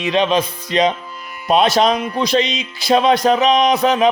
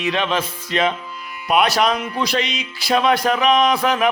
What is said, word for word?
ईरवस्य पाशाङ्कुशैक्षवशरासन